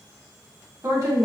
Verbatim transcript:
Thornton